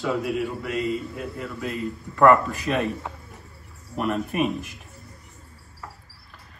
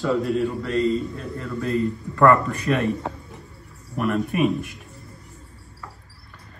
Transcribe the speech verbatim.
so that it'll be it'll be the proper shape when I'm finished.